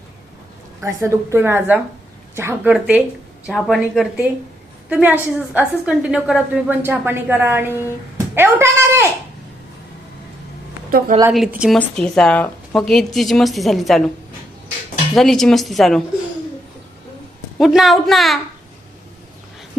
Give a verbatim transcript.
घसा दुखतोय माझा, चहा करते, चहा पाणी करते. तुम्ही अशीच असंच कंटिन्यू करा. तुम्ही पण चहा पाणी करा. आणि ए उठा ना रे, तो का लागली तिची मस्तीचा. हो की तिची मस्ती झाली चालू, झालीची मस्ती चालू. उठ ना उठ ना.